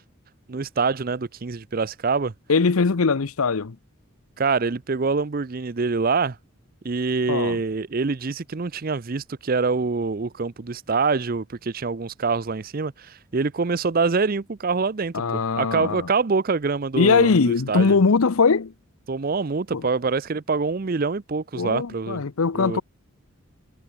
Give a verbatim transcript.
no estádio, né, do quinze de Piracicaba. Ele fez o que lá no estádio? Cara, ele pegou a Lamborghini dele lá Ó, e ele disse que não tinha visto que era o, o campo do estádio, porque tinha alguns carros lá em cima. E ele começou a dar zerinho com o carro lá dentro, pô. Acabou, ah, acabou com a grama e do, do aí, tomou estádio. multa, foi? Tomou uma multa, Pô, pa- parece que ele pagou um milhão e poucos lá pô, pro, aí foi o pro... cantor.